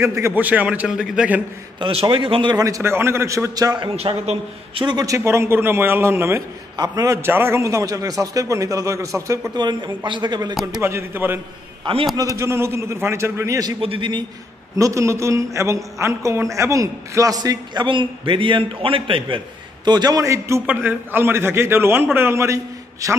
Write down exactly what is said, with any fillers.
এখান থেকে বসে আমার চ্যানেলটিকে দেখেন তাদের সবাইকে খন্দকার ফার্নিচারে অনেক অনেক শুভেচ্ছা এবং স্বাগতম। শুরু করছি পরম করুণাময় আল্লাহর নামে। আপনারা যারা এখন পর্যন্ত আমার চ্যানেলটাকে সাবস্ক্রাইব করেনি তারা দয়া করে সাবস্ক্রাইব করতে পারেন এবং পাশে থাকা বেল আইকনটি বাজিয়ে দিতে পারেন। আমি আপনাদের জন্য নতুন নতুন ফার্নিচারগুলো নিয়ে আসি প্রতিদিনই, নতুন নতুন এবং আনকমন এবং ক্লাসিক এবং ভেরিয়েন্ট অনেক টাইপের। তো যেমন এই টু পার্টের আলমারি থাকে, এটা হলো ওয়ান পার্টের আলমারি।